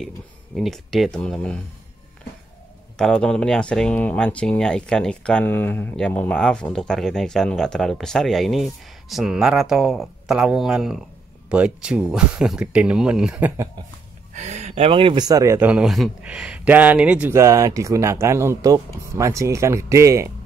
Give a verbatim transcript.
Ini gede teman-teman. Kalau teman-teman yang sering mancingnya ikan-ikan, ya mohon maaf untuk targetnya ikan nggak terlalu besar, ya ini senar atau telawungan baju gede nemen. Emang ini besar ya teman-teman. Dan ini juga digunakan untuk mancing ikan gede.